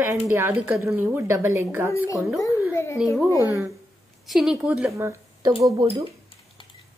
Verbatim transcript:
And ಯಾವ್ದಕ್ಕಾದ್ರೂ ನೀವು double egg ಹಾಕ್ಸ್ಕೊಂಡು ನೀವು ಚಿನಿ ಕೂದಲಮ್ಮ ತಗೋಬಹುದು.